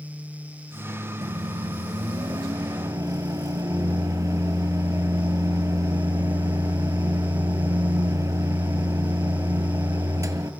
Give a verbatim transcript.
(no speech)